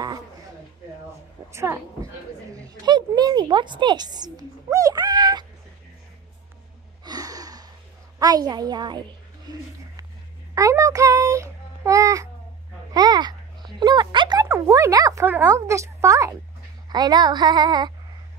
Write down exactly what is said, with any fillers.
Uh, let's try. Hey, Mary, what's this? We are. Ay, ay, ay. I'm okay. Uh, uh, you know what? I'm kind of worn out from all of this fun. I know.